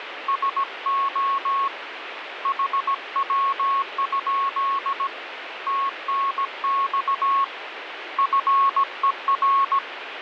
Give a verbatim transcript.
(no speech)